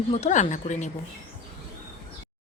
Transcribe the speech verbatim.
মতো রান্না করে নেব।